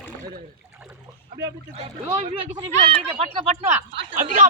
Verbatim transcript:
அப்படியே அப்படியே பட்டன பட்டன அப்படியே